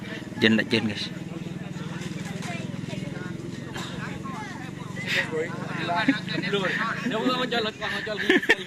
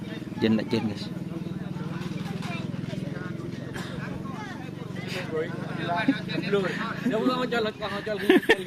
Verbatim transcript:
Diyan na dyan guys.